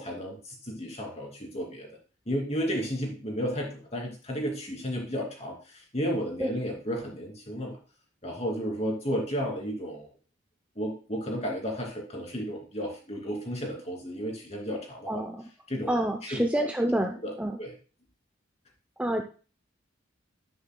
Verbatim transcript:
才能自己上手去做别的。因为因为这个信息没有太准，但是它这个曲线就比较长，因为我的年龄也不是很年轻了嘛，然后就是说做这样的一种，我我可能感觉到它是可能是一种比较有有风险的投资，因为曲线比较长的话，哦，这种哦，是时间成本，的，嗯，对。啊，